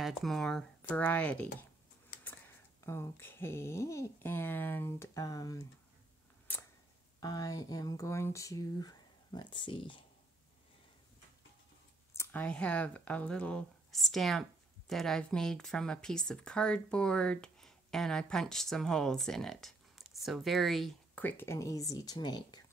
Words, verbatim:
add more variety. Okay, and um, I am going to, let's see, I have a little stamp that I've made from a piece of cardboard, and I punched some holes in it. So very quick and easy to make.